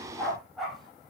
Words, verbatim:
(no speech)